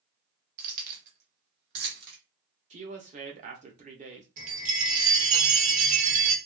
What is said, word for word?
She was fed after three days.